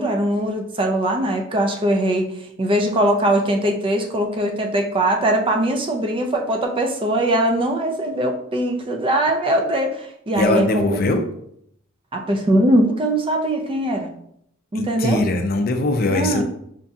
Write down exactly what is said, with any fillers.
era um número de celular na época, eu acho que eu errei, em vez de colocar oitenta e três, coloquei oitenta e quatro, era para minha sobrinha, foi para outra pessoa e ela não recebeu o Pix. Ai, meu Deus. E E ela aí devolveu? a pessoa, não, porque eu não sabia quem era, entendeu? Mentira, não devolveu. Aí você Não.